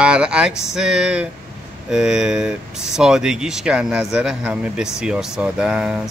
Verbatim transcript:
برعکس سادگیش که از نظر همه بسیار ساده است.